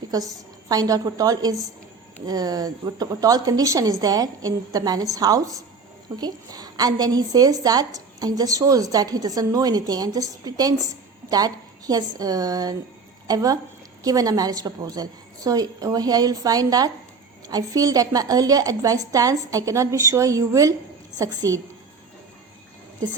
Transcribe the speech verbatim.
because find out what all is uh, what, what all condition is there in the man's house. Okay, and then he says that, and just shows that he doesn't know anything and just pretends that he has uh, ever given a marriage proposal. So over here you'll find that I feel that my earlier advice stands. I cannot be sure you will succeed. This